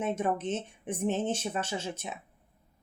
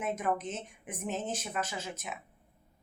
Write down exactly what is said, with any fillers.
tej drogi zmieni się wasze życie.